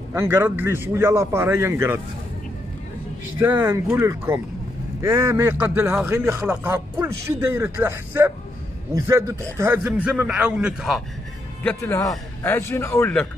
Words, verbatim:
نقرد لي شويه لاباري نقرد. شتا نقول لكم ايه ما يقدلها غير اللي خلقها، كلشي دايرت لها حساب. وزادت اختها زمزم معاونتها قالت لها اجي نقول لك